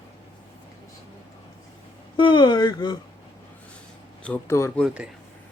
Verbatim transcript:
झोप तर भरपूर येते.